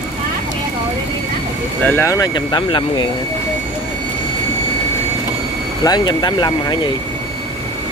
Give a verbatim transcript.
Loại lớn nó một trăm tám mươi lăm ngàn. Lớn một trăm tám mươi lăm hả nhì?